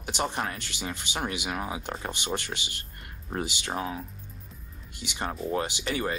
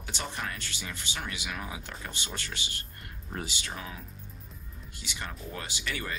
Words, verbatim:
It's all kind of interesting, and for some reason, oh, Dark Elf Sorceress is really strong. He's kind of a wuss. Anyway,